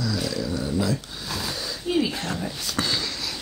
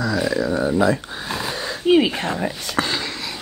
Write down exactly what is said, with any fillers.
Uh, no. You eat carrots.